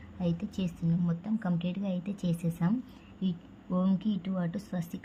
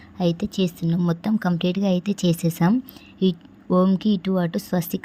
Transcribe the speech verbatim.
అయితే చేస్తున్నాం. మొత్తం కంప్లీట్గా అయితే చేసేసాం. ఈ ఓంకి ఇటు అటు స్వస్తిక్